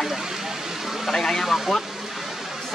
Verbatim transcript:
Cái này anh em vào cuốn